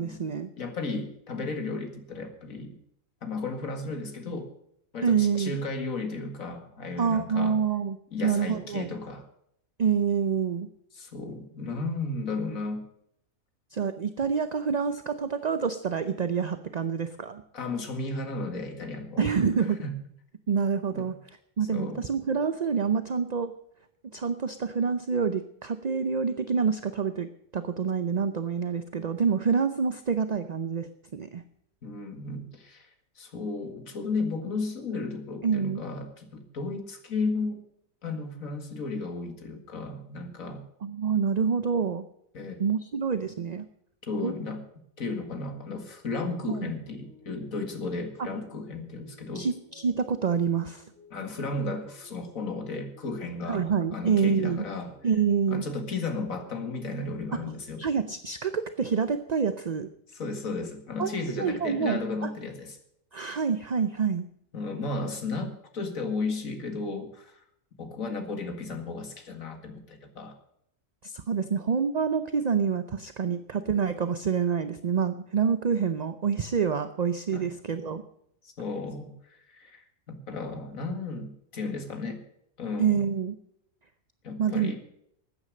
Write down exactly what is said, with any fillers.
ですね。やっぱり食べれる料理って言ったらやっぱり、あまあこれもフランス料理ですけど、割とち中華料理というか、ああいうなんあかあ、野なるほ菜系とど。か、うん。そう、なんだろうな。じゃあ、イタリアかフランスか戦うとしたらイタリア派って感じですか？ あ、もう庶民派なので、イタリアンの方が。なるほど。まあでも私もそフランス料理あんまちゃんと、ちゃんとしたフランス料理、家庭料理的なのしか食べてたことないんで何とも言えないですけど、でもフランスも捨てがたい感じですね。う。うんうん。そう、ちょうどね、僕の住んでるところっていうのええ。が、ちょっとドイツ系の、あのフランス料理が多いというか、なんか、ああ、なるほど。えっ面白いですね。と、な、っていうのかな、あの、フラムクーヘンっていうドイツ語でフラムあ、クーヘンっていうんですけど、き、聞いたことあります。あのフラムがその炎で、クーヘンがはいはい。あのケーキだかえら、えあ、ちょっええ。とピザのバッタモンみたいな料理があるんであ、すよ。はいはい、ち四角くて平べったいやつ。そうです、そうです。あの、あ、チーズじゃはいなくてラードはいはい。が乗ってるやつです。あ、はいはいはい。うん、まあ、スナックとしては美味しいけど、僕はナポリのピザの方が好きだなって思ったりとか。そうですね。本場のピザには確かに勝てないかもしれないですね。まあ、フラムクーヘンも美味しいは美味しいですけど。そう。だから、なんていうんですかね。うえん。ーやっまあでも、ぱり。